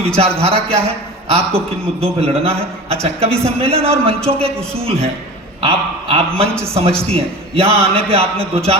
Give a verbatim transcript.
विचारधारा क्या है, आपको किन मुद्दों पे लड़ना है। अच्छा, कवि सम्मेलन और मंचों के एक उसूल हैं, आप आप मंच समझती हैं। यहाँ आने पे आपने दो चार